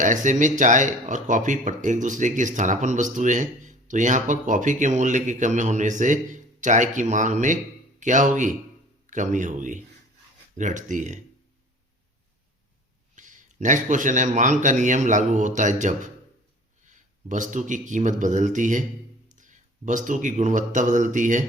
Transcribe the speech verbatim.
ऐसे में चाय और कॉफ़ी एक दूसरे की स्थानापन्न वस्तुएं हैं, तो यहाँ पर कॉफ़ी के मूल्य की कमी होने से चाय की मांग में क्या होगी, कमी होगी, घटती है। नेक्स्ट क्वेश्चन है, मांग का नियम लागू होता है जब वस्तु की कीमत बदलती है, वस्तु की गुणवत्ता बदलती है,